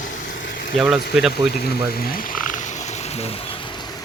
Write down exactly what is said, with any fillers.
எவ்வளோ ஸ்பீடாக போயிட்டுருக்குன்னு பாருங்க.